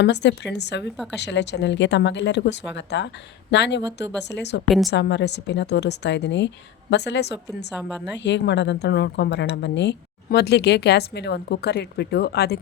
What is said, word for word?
ನಮಸ್ತೆ ಫ್ರೆಂಡ್ಸ್, ಸವಿಪಾಕ ಶಾಲೆ ಚಾನೆಲ್ಗೆ ತಮಗೆಲ್ಲರಿಗೂ ಸ್ವಾಗತ. ನಾನಿವತ್ತು ಬಸಳೆ ಸೊಪ್ಪಿನ ಸಾಂಬಾರು ರೆಸಿಪಿನ ತೋರಿಸ್ತಾ ಇದ್ದೀನಿ. ಬಸಳೆ ಸೊಪ್ಪಿನ ಸಾಂಬಾರನ್ನ ಹೇಗೆ ಮಾಡೋದಂತ ನೋಡ್ಕೊಂಬರೋಣ ಬನ್ನಿ. ಮೊದಲಿಗೆ ಗ್ಯಾಸ್ ಮೇಲೆ ಒಂದು ಕುಕ್ಕರ್ ಇಟ್ಬಿಟ್ಟು ಅದಕ್ಕೆ